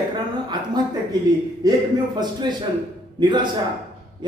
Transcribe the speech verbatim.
लेकरांना आत्महत्या केली. एकमेव फ्रस्ट्रेशन, निराशा